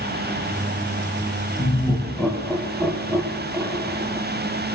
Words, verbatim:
(no speech)